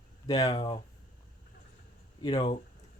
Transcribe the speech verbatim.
Now, you know,